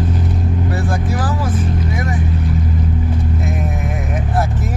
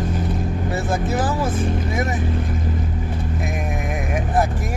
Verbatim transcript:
Pues aquí vamos, miren, eh, aquí